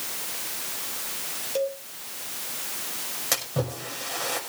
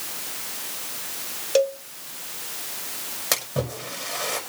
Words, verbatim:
(no speech)